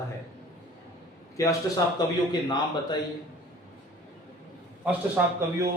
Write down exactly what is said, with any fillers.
है कि अष्टशाप कवियों के नाम बताइए। अष्टशाप कवियों